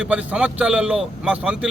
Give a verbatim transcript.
పది సంవత్సరాలలో మా సొంత